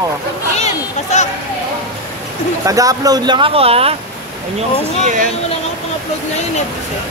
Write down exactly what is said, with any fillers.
In, pasok. Taga-upload lang ako ha. Ayun yung susiyan. Wala nga pang-upload ngayon eh.